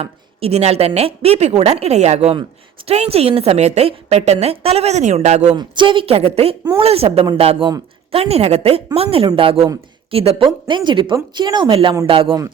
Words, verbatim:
ഇതിനാൽ തന്നെ B P കൂടാൻ ഇടയാകും. സ്ട്രെയിൻ ചെയ്യുന്ന സമയത്ത് പെട്ടെന്ന് തലവേദനയുണ്ടാകും. ചെവിക്കകത്ത് മൂളൽ ശബ്ദമുണ്ടാകും. കണ്ണിനകത്ത് മങ്ങലുണ്ടാകും. കിതപ്പും നെഞ്ചിടിപ്പും ക്ഷീണവുമെല്ലാം ഉണ്ടാകും.